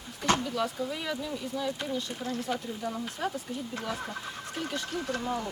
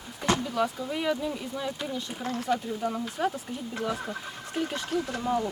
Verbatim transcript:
Скажіть, будь ласка, ви є одним із найактивніших організаторів даного свята. Скажіть, будь ласка, скільки шкіл приймало